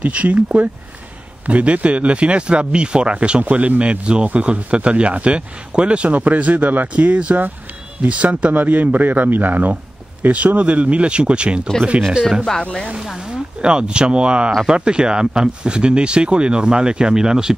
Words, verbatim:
venticinque, vedete le finestre a bifora, che sono quelle in mezzo, tagliate, quelle sono prese dalla chiesa di Santa Maria in Brera a Milano e sono del millecinquecento, cioè, le finestre. Cioè, rubarle a Milano, no? No, diciamo, a, a parte che a, a, nei secoli è normale che a Milano si